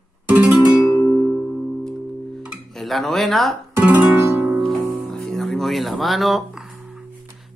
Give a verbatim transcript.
En la novena, así arrimo bien la mano.